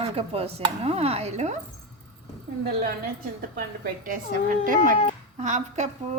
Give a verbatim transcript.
పోసాను ఆయిల్, ఇందులోనే చింతపండు పెట్టేసామంటే మగ్గి హాఫ్ కప్పు